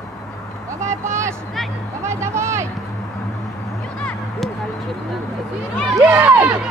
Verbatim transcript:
Давай, Паш! Давай, давай!